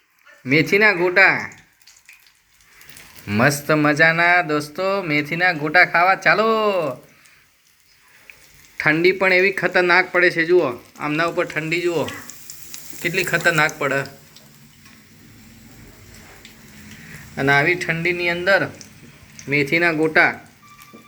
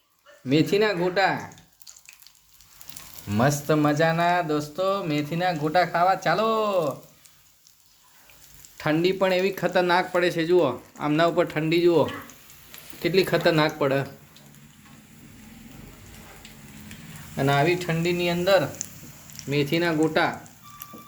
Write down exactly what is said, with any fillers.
મેથીના ગોટા મસ્ત મજાના દોસ્તો, મેથીના ગોટા ખાવા ચાલો। ઠંડી પણ એવી ખતરનાક પડે છે, જુઓ આમના ઉપર ઠંડી જુઓ કેટલી ખતરનાક પડે। અને આવી ઠંડીની અંદર મેથીના ગોટા